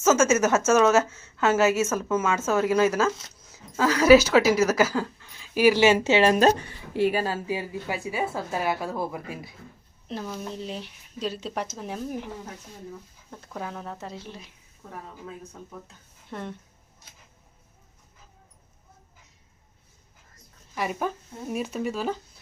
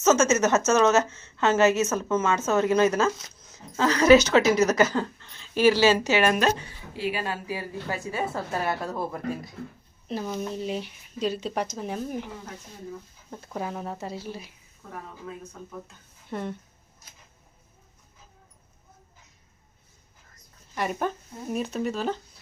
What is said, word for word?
ಅಂತೈತ್ರಿ ಇದು ಹಚ್ಚೋದ್ರೊಳಗೆ. ಹಾಗಾಗಿ ಸ್ವಲ್ಪ ಮಾಡ್ಸೋವ್ರಿಗೂ ಇದನ್ನು ರೆಸ್ಟ್ ಕೊಟ್ಟಿನಿ ರೀ ಇದಕ್ಕೆ ಇರಲಿ ಅಂತೇಳಂದು. ಈಗ ನಾನು ದೇವ್ರ ದೀಪ ಹಚ್ಚಿದೆ, ಸ್ವಲ್ಪ ದರ್ಗ ಹಾಕೋದು ಹೋಗಿ ಬರ್ತೀನಿ ರೀ. ನಮ್ಮ ಮಮ್ಮಿ ಇಲ್ಲಿ ದೇವ್ರ ದೀಪ ಹಚ್ಚಿ ಬಂದೆ ಮಮ್ಮಿ. ಹಚ್ಚಿ ಬಂದೆ ಮತ್ತು ಕುರಾನ್ ಓದಾತಾರ ಇಲ್ರಿ. ಕುರಾನ್ ಓದೋಣ ಈಗ ಸ್ವಲ್ಪ ಹೊತ್ತು. ಹ್ಞೂ ಆರಿಪ ನೀರು ತುಂಬಿದ್ವಲ್ಲ